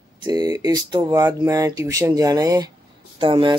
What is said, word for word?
ਤੇ ਇਸ ਤੋਂ ਬਾਅਦ ਮੈਂ ਟਿਊਸ਼ਨ ਜਾਣਾ ਹੈ ਤਾਂ ਮੈਂ